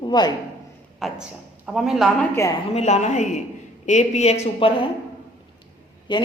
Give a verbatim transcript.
Y. अच्छा, अब हमें लाना क्या है, हमें लाना है ये ए पी एक्स ऊपर है